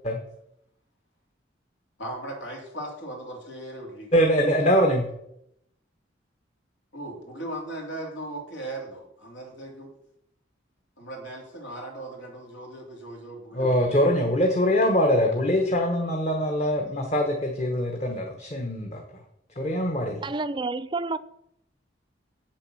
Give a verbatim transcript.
എന്നാ പറഞ്ഞു? ഓ പുള്ളി വന്ന് എന്തായിരുന്നു, ഓക്കെ ആയിരുന്നു. അന്നേരത്തേക്കും നമ്മുടെ നെൽസൺ ആരാണ്ട് വന്നിട്ട് ചോദ്യമൊക്കെ ചോദിച്ചു. ഓ ചൊറിഞ്ഞു. പുള്ളി ചൊറിയാൻ പാടില്ല. പുള്ളി ചാന്ന് നല്ല നല്ല മസാജ് ഒക്കെ ചെയ്ത് നിർത്തണ്ടായിരുന്നു. പക്ഷെ എന്താ ചൊറിയാൻ പാടില്ല.